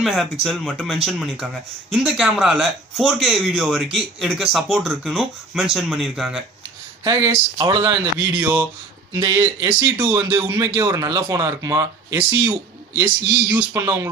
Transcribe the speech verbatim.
Mega pixel மட்டும் mention பண்ணியிருக்காங்க. இந்த கேமரால ஃபோர் கே வீடியோ வரைக்கும் எடுக்க சப்போர்ட் இருக்குன்னு மென்ஷன் பண்ணியிருக்காங்க. ஹே கைஸ், அவ்வளோதான் இந்த வீடியோ. இந்த எஸ்இ டூ வந்து உண்மைக்கே ஒரு நல்ல ஃபோனாக இருக்குமா? எஸ்இ எஸ்இ யூஸ் பண்ணவங்க